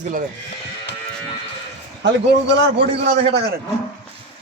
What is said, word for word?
খালি গরুগুলার বডিগুলা দেখে টাকা নেন।